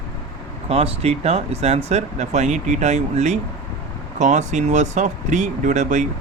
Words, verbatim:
Cos theta is answer. Therefore I need theta only. Cos inverse of three divided by